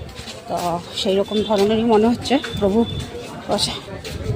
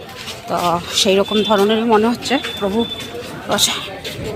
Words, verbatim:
তো সেই রকম ধরনের মনে হচ্ছে প্রভু